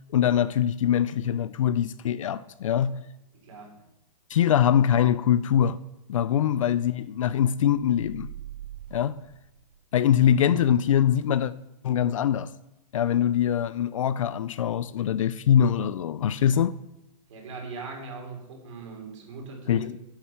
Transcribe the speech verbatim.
Und dann natürlich die menschliche Natur, die es geerbt, ja. Klar. Tiere haben keine Kultur. Warum? Weil sie nach Instinkten leben, ja. Bei intelligenteren Tieren sieht man das schon ganz anders. Ja, wenn du dir einen Orca anschaust oder Delfine oder so, verstehst du? Ja klar, die jagen ja auch in Gruppen und Richtig. Muttertiere